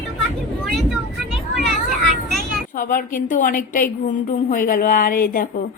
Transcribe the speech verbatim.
সবার কিন্তু অনেকটাই ঘুম টুম হয়ে গেল। আর এই দেখো